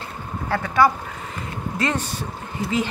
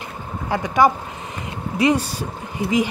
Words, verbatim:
at the top. This we